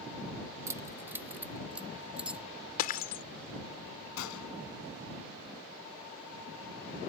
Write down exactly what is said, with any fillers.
(no speech)